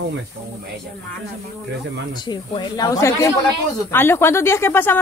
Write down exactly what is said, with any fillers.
Un mes. Un mes, tres semanas. Sí, pues. O sea que, ¿a los cuántos días que pasamos?